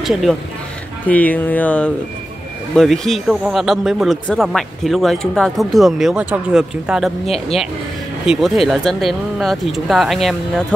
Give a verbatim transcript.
trên đường. Thì uh, bởi vì khi các con đâm với một lực rất là mạnh thì lúc đấy chúng ta thông thường nếu mà trong trường hợp chúng ta đâm nhẹ nhẹ thì có thể là dẫn đến thì chúng ta anh em